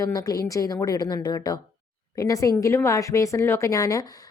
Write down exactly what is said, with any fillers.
ഒന്ന് ക്ലീൻ ചെയ്തും കൂടി ഇടുന്നുണ്ട് കേട്ടോ. പിന്നെ സിങ്കിലും വാഷ് ബേസിനിലും ഒക്കെ ഞാൻ